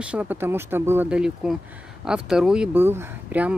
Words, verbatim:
потому что было далеко, а второй был прям